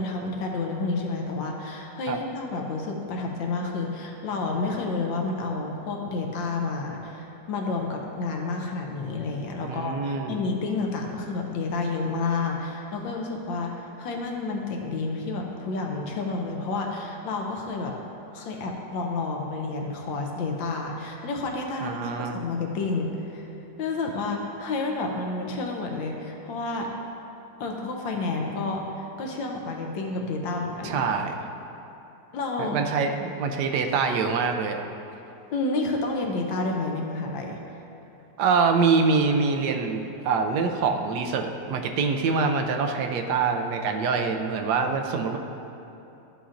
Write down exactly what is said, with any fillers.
ทำการดูอะไรพวกนี้ใช่ไหมแต่ว่าเฮ้ยที่เราแบบรู้สึกประทับใจมากคือเราอะไม่เคยรู้เลยว่ามันเอาพวก Data มามารวมกับงานมากขนาดนี้อะไรเงี้ยแล้วก็ใน meeting ต่างๆก็คือแบบ Data เยอะมากเราก็รู้สึกว่าเฮ้ยมันมันเจ๋งดีที่แบบทุกอย่างมันเชื่อมโยงเลยเพราะว่าเราก็เคยแบบเคยแอบลองลองไปเรียนคอร์ส Data ในคอร์ส Data ที่เป็นภาษา Marketing รู้สึกว่าเฮ้ยมันแบบมันเชื่อมหมดเลยเพราะว่าเออพวก Finance ก็ก็เชื่อมกับ Marketing กับ Data เหมือนกันใช่เรามันใช้มันใช้ Data เยอะมากเลยอืมนี่คือต้องเรียน Data ด้วยไหมในมหาลัยเอ่อมีมีมีเรียนอ่าเรื่องของ Research Marketing ที่ว่ามันจะต้องใช้ Data ในการย่อยเหมือนว่าสมมติ